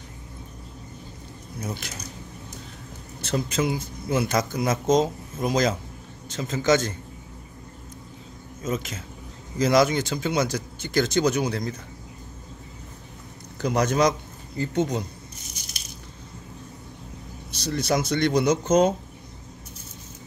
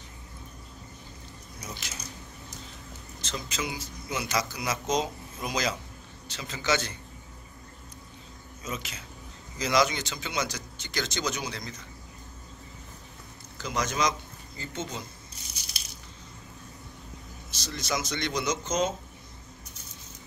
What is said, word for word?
이렇게 천평은 다 끝났고 이런 모양 천평까지 이렇게 이게 나중에 천평만 집게로 찝어주면 됩니다. 그 마지막 윗부분 슬리 쌍슬리브 넣고